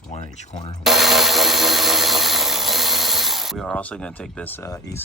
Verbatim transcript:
one in each corner. We are also going to take this uh, E C